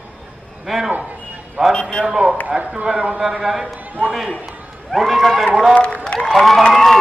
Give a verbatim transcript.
నేను రాజకీయాల్లో యాక్టివ్గానే ఉంటాను, కానీ పోటీ పోటీ కంటే కూడా పది మందికి